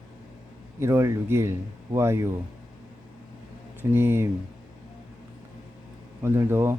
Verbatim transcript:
일월 육일 우아유 주님, 오늘도